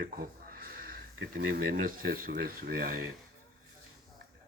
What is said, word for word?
देखो कितनी मेहनत से सुबह सुबह आए।